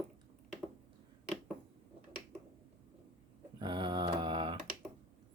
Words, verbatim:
uh,